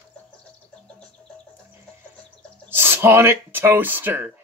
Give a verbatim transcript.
Sonic Toaster.